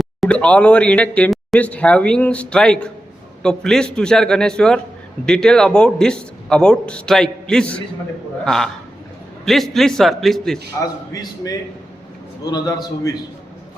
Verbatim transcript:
all over India chemists having strike. So please Tushar Ganeshwar detail about this about strike please. हाँ please please sir please please. आज वीस मे दोन हजार सव्वीस